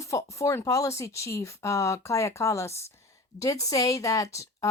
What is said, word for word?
Foreign Policy Chief uh, Kaja Kallas did say that